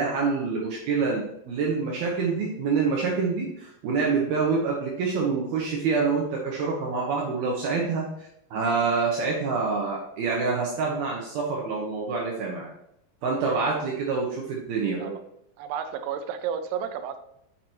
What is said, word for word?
حل مشكله للمشاكل دي من المشاكل دي ونعمل بيها ويب ابلكيشن ونخش فيه انا وانت كشركاء مع بعض. ولو ساعتها ساعتها يعني هستغنى عن السفر لو الموضوع نفع معاك. فانت ابعت لي كده وشوف الدنيا. يلا ابعت لك اهو، افتح كده واتسابك ابعت